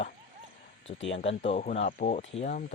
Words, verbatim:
chu tiang kan to huna po thiam